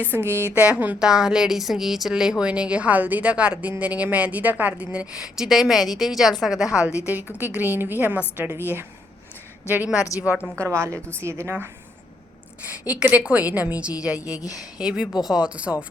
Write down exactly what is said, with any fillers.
ਸੰਗੀਤ ਹੈ ਹੁਣ ਤਾਂ ਲੇਡੀ ਸੰਗੀਤ ਚੱਲੇ ਹੋਏ ਨੇਗੇ, ਹਲਦੀ ਦਾ ਕਰ ਦਿੰਦੇ ਨੇਗੇ, ਮਹਿੰਦੀ ਦਾ ਕਰ ਦਿੰਦੇ ਨੇ। ਜਿੱਦਾਂ ਇਹ ਮਹਿੰਦੀ 'ਤੇ ਵੀ ਚੱਲ ਸਕਦਾ, ਹਲਦੀ 'ਤੇ ਵੀ, ਕਿਉਂਕਿ ਗ੍ਰੀਨ ਵੀ ਹੈ ਮਸਟਰਡ ਵੀ ਹੈ। ਜਿਹੜੀ ਮਰਜ਼ੀ ਬੋਟਮ ਕਰਵਾ ਲਿਓ ਤੁਸੀਂ ਇਹਦੇ ਨਾਲ। ਇੱਕ ਦੇਖੋ ਇਹ ਨਵੀਂ ਚੀਜ਼ ਆਈ ਹੈਗੀ, ਇਹ ਵੀ ਬਹੁਤ ਸੌਫਟ